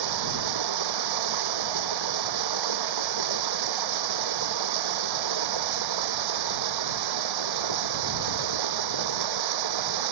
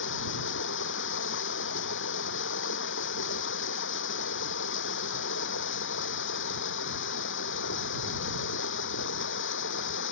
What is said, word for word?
(no speech)